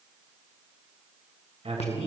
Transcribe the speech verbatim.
After